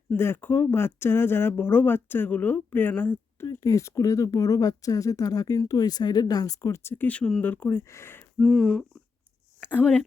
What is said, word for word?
দেখো বাচ্চারা যারা বড় বাচ্চাগুলো প্রিয়ানা স্কুলে তো বড় বাচ্চা আছে, তারা কিন্তু ওই সাইডে ডান্স করছে কি সুন্দর করে। আবার